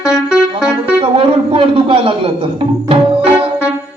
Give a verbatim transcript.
वरून पोट दुखायला लागलं तर